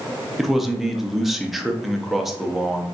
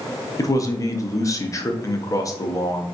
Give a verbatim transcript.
It was indeed Lucy tripping across the lawn.